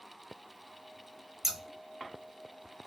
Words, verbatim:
(no speech)